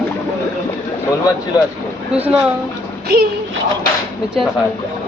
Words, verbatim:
শোল মাছ ছিল আজকে। কৃষ্ণ বেঁচে আছে।